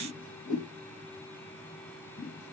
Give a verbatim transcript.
(no speech)